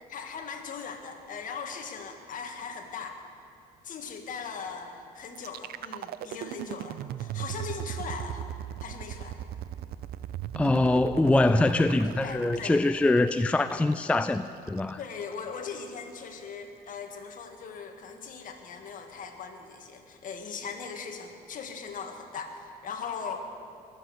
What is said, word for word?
还还蛮久远的，呃，然后事情还还很大，进去待了很久了，嗯，已经很久了，好像最近出来了，还是没出来？呃，我也不太确定，但是确实是挺刷新下限的，对吧？对我我这几天确实，呃，怎么说呢，就是可能近一两年没有太关注这些，呃，以前那个事情确实是闹得很大，然后。